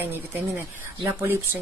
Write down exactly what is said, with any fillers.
вітаміни для поліпшення